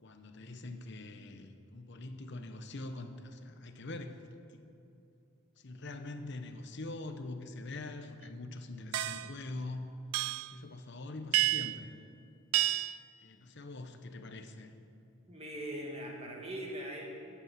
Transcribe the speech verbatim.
cuando te dicen que un político negoció con, o sea, hay que ver que- si realmente negoció, tuvo que ceder, porque hay muchos intereses en juego. Eso pasó ahora y pasó siempre. Eh, no sé a vos qué te parece. Me, me- para mí me da